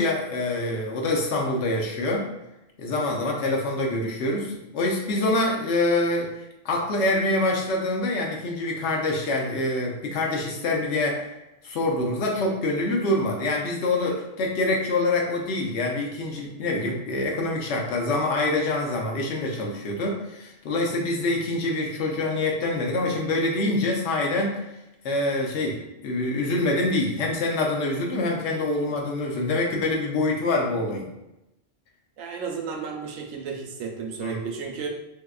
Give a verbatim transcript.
E, o da İstanbul'da yaşıyor. E, zaman zaman telefonda görüşüyoruz. O yüzden biz ona e, aklı ermeye başladığında, yani ikinci bir kardeş, yani e, bir kardeş ister mi diye sorduğumuzda çok gönüllü durmadı. Yani biz de onu tek gerekçe olarak o değil. Yani bir ikinci, ne bileyim, e, ekonomik şartlar, zaman ayıracağınız zaman, eşim de çalışıyordu. Dolayısıyla biz de ikinci bir çocuğa niyetlenmedik, ama şimdi böyle deyince sahiden e, şey üzülmedim değil. Hem senin adına üzüldüm, hem kendi oğlum adına üzüldüm. Demek ki böyle bir boyutu var bu olayın. Yani en azından ben bu şekilde hissettim sürekli. Çünkü